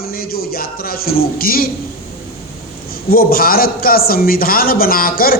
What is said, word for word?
ने जो यात्रा शुरू की वो भारत का संविधान बनाकर